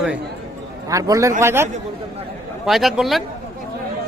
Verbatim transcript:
আর বললেন কয় দাঁত কয় দাঁত বললেন?